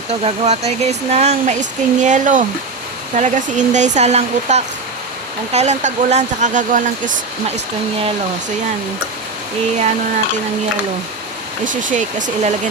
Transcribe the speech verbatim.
Ito, gagawa tayo guys ng maisking yelo. Talaga si Inday salang utak. Kung kailan tag-ulan, tsaka gagawa ng maisking yelo. So yan, i-ano natin ang yelo. I-shake kasi ilalagay